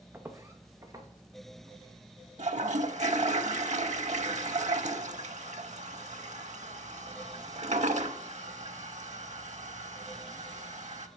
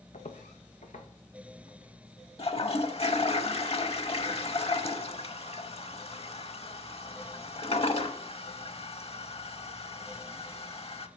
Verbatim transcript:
(no speech)